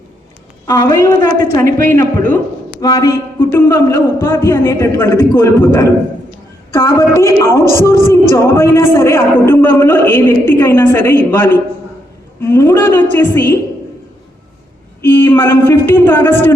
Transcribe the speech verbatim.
ఆ అవయవదాత చనిపోయినప్పుడు వారి కుటుంబంలో ఉపాధి అనేటటువంటిది కోల్పోతారు. కాబట్టి అవుట్సోర్సింగ్ జాబ్ అయినా సరే ఆ కుటుంబంలో ఏ వ్యక్తికైనా సరే ఇవ్వాలి. మూడోది వచ్చేసి ఈ మనం ఫిఫ్టీన్త్ ఆగస్టు